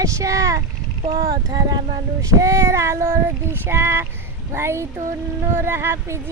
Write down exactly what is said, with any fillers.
আশা পথহারা মানুষের আলোর দিশা ভাই তুন্নুর হাফিজ।